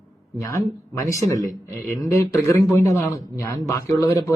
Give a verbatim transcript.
ഞാൻ മനുഷ്യനല്ലേ, എന്റെ ട്രിഗറിംഗ് പോയിന്റ് അതാണ്. ഞാൻ ബാക്കിയുള്ളവരെ